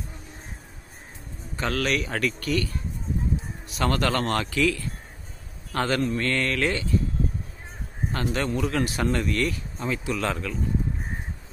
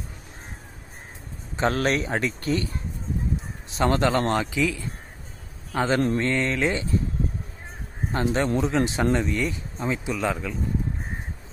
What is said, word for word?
கல்லை அடுக்கி சமதளமாக்கி அதன் மேலே அந்த முருகன் சன்னதியை அமைத்துள்ளார்கள்.